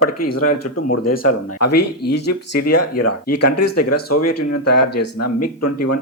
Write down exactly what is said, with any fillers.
ఇప్పటికీ ఇజ్రాయెల్ చుట్టూ మూడు దేశాలు ఉన్నాయి. అవి ఈజిప్ట్, సిరియా, ఇరాక్. ఈ కంట్రీస్ దగ్గర సోవియట్ యూనియన్ తయారు చేసిన మిగ్ ట్వంటీ వన్